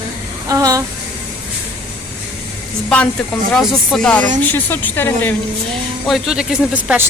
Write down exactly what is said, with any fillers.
Ага. З бантиком, зразу в подарок. шістсот чотири гривні. Ой, тут якийсь небезпечний.